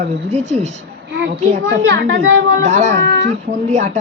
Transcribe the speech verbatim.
বুঝেছিস? ওকে একটা ফোন দি, দাঁড়া, কি ফোন দিয়ে আটা